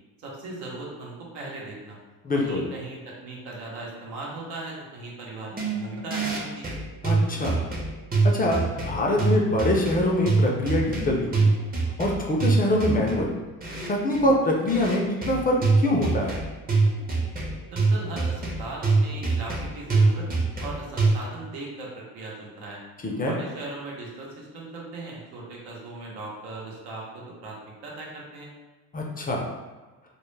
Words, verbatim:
सबसे ज़रूरतमंद को पहले देखना। वहीं बिल्कुल। कहीं तकनीक का ज़्यादा इस्तेमाल होता है तो कहीं परिवार की भूमिका अहम होती है। अच्छा। अच्छा, भारत में बड़े शहरों में प्रक्रिया डिजिटल होती है और छोटे शहरों में मैनुअल। तकनीक और प्रक्रिया में इतना फर्क क्यों होता है? दरअसल हर अस्पताल अपने इलाके की ज़रूरत और संसाधन देखकर प्रक्रिया चुनता है। ठीक है। बड़े शहरों में डिजिटल सिस्टम चलते हैं, छोटे कस्बों में डॉक्टर स्टाफ खुद प्राथमिकता तय करते हैं। अच्छा।